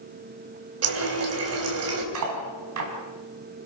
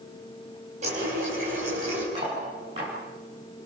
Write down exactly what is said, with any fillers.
(no speech)